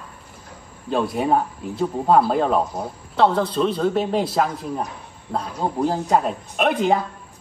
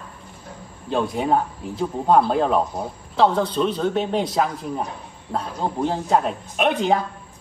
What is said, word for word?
有钱了你就不怕没有老婆了，到时候谁谁便便相亲啊，哪个不愿意嫁给？而且呀、啊，